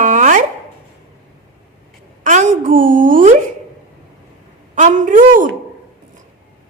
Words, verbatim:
अनार, अंगूर, अमरूद।